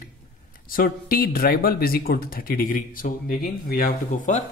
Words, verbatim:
So T dry bulb is equal to thirty degree. So again we have to go for